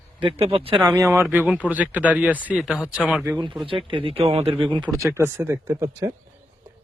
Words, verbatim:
দেখতে পাচ্ছেন আমি আমার বেগুন প্রজেক্টে দাঁড়িয়ে আছি। এটা হচ্ছে আমার বেগুন প্রজেক্ট, এদিকেও আমাদের বেগুন প্রজেক্ট আছে দেখতে পাচ্ছেন।